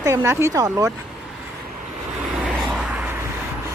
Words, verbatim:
เต็มนะที่จอดรถ